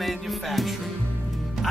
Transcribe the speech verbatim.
manufacturing.